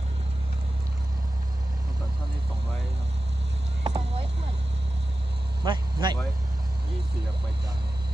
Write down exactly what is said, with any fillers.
ก่อนเท่านี้สองร้อยสองร้อยถ้วนไม่ไหนยี่สิบไปจัง